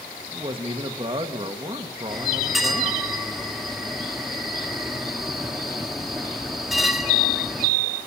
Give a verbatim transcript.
It wasn't even a bug or a worm crawling on the ground.